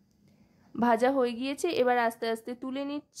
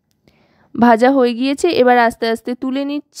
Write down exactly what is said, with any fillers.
ভাজা হয়ে গিয়েছে, এবার আস্তে আস্তে তুলে নিচ্ছি।